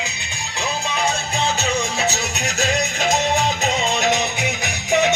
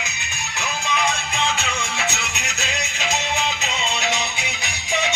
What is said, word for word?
তোমার কাজল চোখে দেখবো